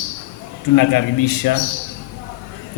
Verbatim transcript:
tunakaribisha